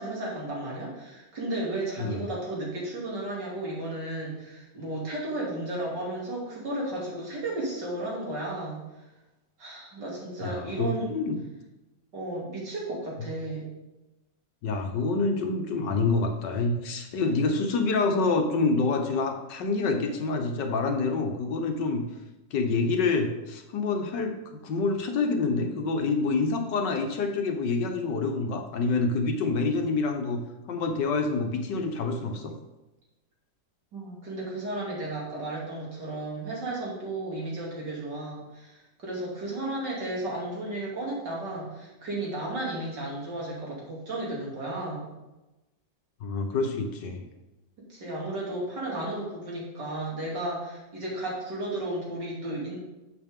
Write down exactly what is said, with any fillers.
회사에 간단 말이야. 근데 왜 자기보다 더 늦게 출근을 하냐고, 이거는 뭐 태도의 문제라고 하면서 그거를 가지고 새벽에 지적을 하는 거야. 하, 나 진짜 야, 이런 그건, 어 미칠 것 같아. 야, 그거는 좀, 좀 아닌 것 같다. 이거 네가 수습이라서 좀 너가 지금 하- 한계가 있겠지만 진짜 말한 대로 그거는 좀 이렇게 얘기를 한번 할그 구멍을 좀 찾아야겠는데 그거 이- 뭐 인사과나 에이치알 쪽에 뭐 얘기하기 좀 어려운가? 아니면 그 위쪽 매니저님이랑도 한번 대화해서 뭐 미팅을 좀 잡을 순 없어? 어, 근데 그 사람이 내가 아까 말했던 것처럼 회사에선 또 이미지가 되게 좋아. 그래서 그 사람에 대해서 안 좋은 얘기를 꺼냈다가 괜히 나만 이미지 안 좋아질까 봐 또 걱정이 되는 거야. 아, 그럴 수 있지. 그치. 아무래도 팔은 안으로 굽으니까 내가 이제 갓 굴러 들어온 돌이 또